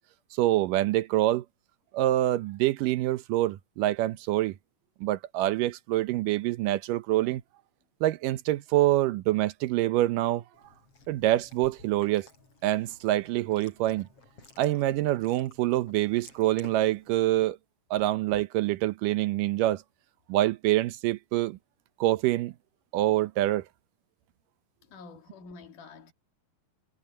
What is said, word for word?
So when they crawl, uh, they clean your floor. Like, I'm sorry, but are we exploiting babies' natural crawling like instinct for domestic labor now? That's both hilarious and slightly horrifying. I imagine a room full of babies crawling like uh, around like a little cleaning ninjas, while parents sip uh, coffee in or terror. Oh, oh my God.